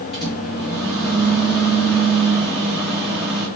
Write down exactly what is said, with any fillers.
(no speech)